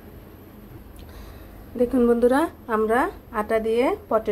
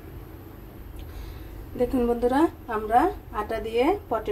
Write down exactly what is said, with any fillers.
দেখুন বন্ধুরা, আমরা আটা দিয়ে পটেটো